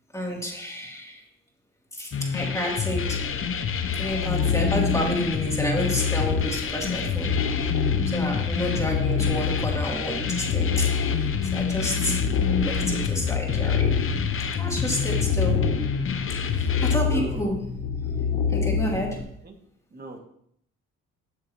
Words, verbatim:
and I cried. Give me about say about for how many minutes and I went to sit down one place to press my phone. So that I'm not dragging into one corner or one distance. So I just left it aside, Jerry. That's just it still. I tell people, okay, go ahead. No.